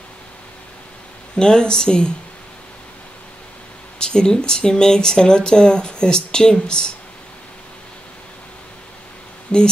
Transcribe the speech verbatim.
Nancy. She, she makes a lot of streams.